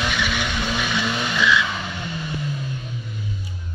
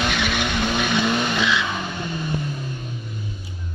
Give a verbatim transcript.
(no speech)